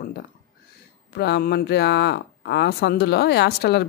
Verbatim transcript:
ఇప్పుడు మన ఆ సందులో యాష్ టైలర్